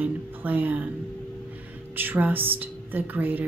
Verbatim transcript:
plan. Trust the greater